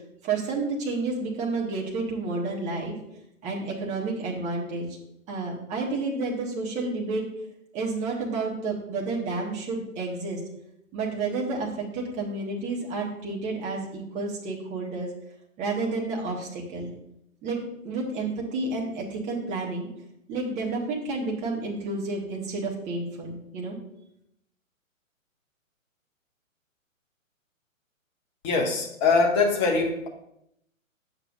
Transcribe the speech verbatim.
For some, the changes become a gateway to modern life and economic advantage. Uh, I believe that the social debate is not about the whether dams should exist, but whether the affected communities are treated as equal stakeholders rather than the obstacle. Like with empathy and ethical planning, like development can become inclusive instead of painful. You know. Yes, uh, that's very